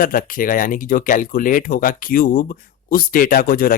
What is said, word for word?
रखेगा, यानी कि जो कैलकुलेट होगा क्यूब उस डेटा को जो